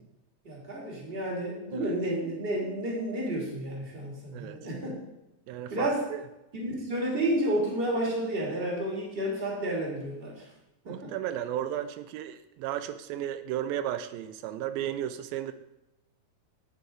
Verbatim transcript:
Ya kardeşim yani bu ne, Evet. ne, ne, ne, ne diyorsun yani şu an sen? Evet. Yani Biraz farklı. şimdi söyle deyince oturmaya başladı yani. Herhalde o ilk yarım saat değerlendiriyorlar. Muhtemelen oradan çünkü daha çok seni görmeye başlıyor insanlar. Beğeniyorsa seni de